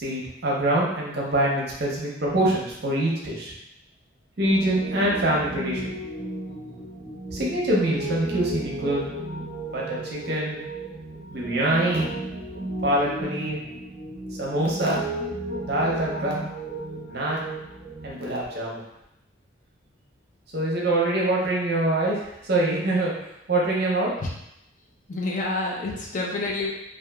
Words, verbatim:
seed are ground and combined with specific proportions for each dish, region, and family tradition. Signature meals from the cuisine include butter chicken, biryani, palak paneer, samosa, dal tadka, naan, and gulab jamun. So is it already watering your eyes? Sorry, watering your mouth? Yeah, it's definitely